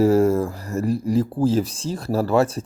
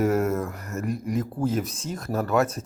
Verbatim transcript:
лікує всіх на двадцять